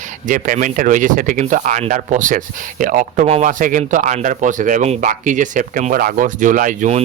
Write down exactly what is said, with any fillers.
যে পেমেন্টটা রয়েছে সেটা কিন্তু আন্ডার প্রসেস, অক্টোবর মাসে কিন্তু আন্ডার প্রসেস এবং বাকি যে সেপ্টেম্বর, আগস্ট, জুলাই, জুন,